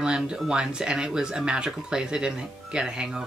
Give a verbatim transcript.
Ireland once, and it was a magical place. I didn't get a hangover.